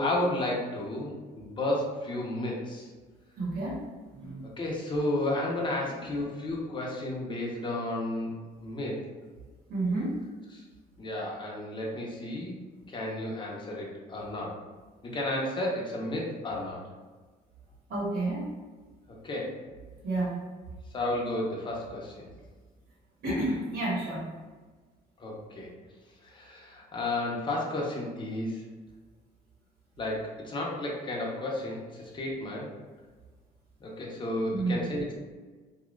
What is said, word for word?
I would like to bust few myths. Okay. Okay, so I'm gonna ask you few questions based on myth. Mm-hmm. Yeah, and let me see, can you answer it or not? You can answer it's a myth or not. Okay. Okay, Yeah. so I will go with the first question. Yeah, sure. Okay, and first question is like it's not like kind of question; it's a statement. Okay, so you can Mm-hmm. say